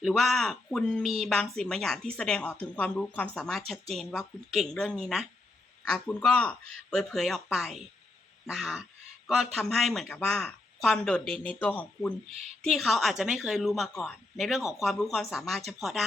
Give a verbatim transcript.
หรือว่าคุณมีบางสิ่งบางอย่างที่แสดงออกถึงความรู้ความสามารถชัดเจนว่าคุณเก่งเรื่องนี้นะอ่ะคุณก็เปิดเผยออกไปนะคะก็ทำให้เหมือนกับว่าความโดดเด่นในตัวของคุณที่เขาอาจจะไม่เคยรู้มาก่อนในเรื่องของความรู้ความสามารถเฉพาะด้าน